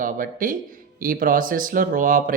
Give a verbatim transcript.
కాబట్టి ఈ ప్రాసెస్లో రో ఆపరేషన్